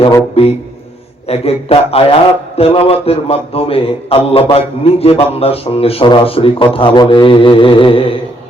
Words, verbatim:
এক একটা আয়াত তেলাওয়াতের মাধ্যমে আল্লাহ পাক নিজে বান্দার সঙ্গে সরাসরি কথা বলে।